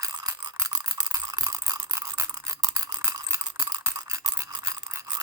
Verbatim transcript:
(no speech)